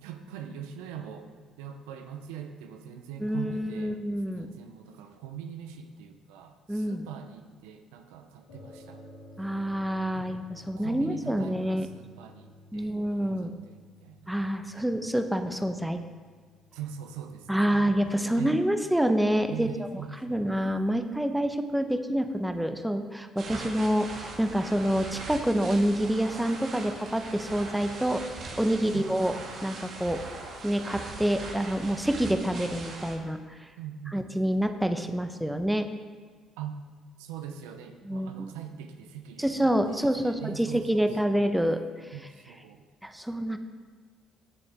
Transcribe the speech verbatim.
やっぱり吉野家も、やっぱり松屋行っても全うー然混んでて、全ん。然もうだからコンビニ飯っていうか、スーパうん。ーに行ってなんか買ってました。ああ、やっぱそうなコンビニりますよみたいなスね。ーパーに行っうてなんか買っん。てるみたいな。ああ、ス、スーパーの惣菜。そうそうそうです、そうです。ああ、やっぱそうなりますよね。で、じゃあわかるな。毎回外食できなくなる。そう、私も、なんかその近くのおにぎり屋さんとかでパパって惣菜とおにぎりをなんかこう、ね、買って、あの、もう席で食べるみたいなうんうん。感じになったりしますよね。あ、そうですよね。もうあのうん、帰ってきて席そうそう、で食べて、そうそうそう、自それで席で食そうそうべる。そう。いやそうな